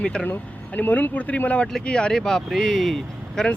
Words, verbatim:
मित्रांनो. आणि म्हणून कुठेतरी मला वाटलं की अरे बापरे, कारण